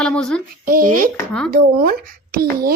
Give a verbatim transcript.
मोजून एक दोन तीन